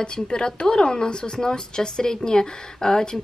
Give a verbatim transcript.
Температура у нас в основном сейчас средняя температура